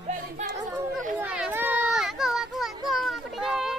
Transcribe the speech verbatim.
Aku aku aku aku aku